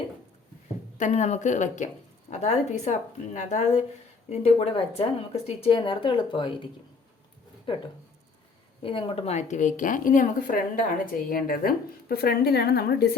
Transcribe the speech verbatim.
തന്നെ നമുക്ക് വയ്ക്കാം. അതായത് പീസ് അതായത് ഇതിൻ്റെ കൂടെ വെച്ചാൽ നമുക്ക് സ്റ്റിച്ച് ചെയ്യാൻ നേരത്തെ എളുപ്പമായിരിക്കും കേട്ടോ. ഇതങ്ങോട്ട് മാറ്റി വയ്ക്കാം. ഇനി നമുക്ക് ഫ്രണ്ടാണ് ചെയ്യേണ്ടത്. ഇപ്പോൾ ഫ്രണ്ടിലാണ് നമ്മൾ ഡിസൈൻ